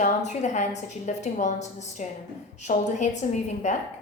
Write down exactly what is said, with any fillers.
down through the hands that you're lifting well into the sternum. Shoulder heads are moving back.